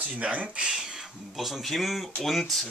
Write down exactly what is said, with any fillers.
Herzlichen Dank, Boss und Kim und